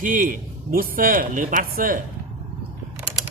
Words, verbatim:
ที่บูสเตอร์หรือบัสเซอร์